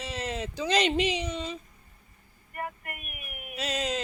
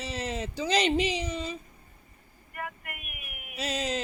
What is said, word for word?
诶，东爱明。